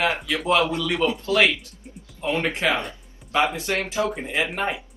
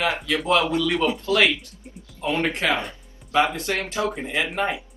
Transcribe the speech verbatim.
Your boy would leave a plate on the counter. By the same token, at night,